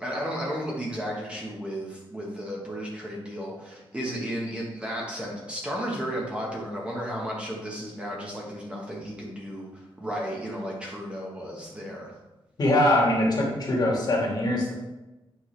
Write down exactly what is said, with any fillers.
I, I don't I don't know what the exact issue with with the British trade deal is in in that sense. Starmer's very unpopular, and I wonder how much of this is now just like there's nothing he can do right, you know, like Trudeau was there. Yeah, I mean, it took Trudeau seven years